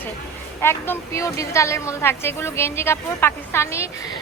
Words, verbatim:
একদম পিওর ডিজিটালের মধ্যে থাকছে। এগুলো গেঞ্জি কাপড়, পাকিস্তানি